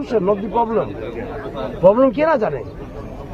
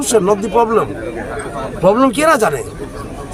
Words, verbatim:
Not the problem. Problem kera jane?